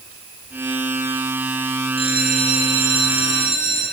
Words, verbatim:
(no speech)